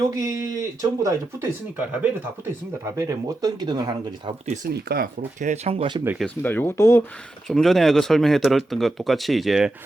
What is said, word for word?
여기 전부 다 이제 붙어 있으니까 라벨이 다 붙어 있습니다. 라벨에 뭐 어떤 기능을 하는 건지 다 붙어 있으니까 그렇게 참고하시면 되겠습니다. 요것도 좀 전에 그 설명해 드렸던 것 똑같이 이제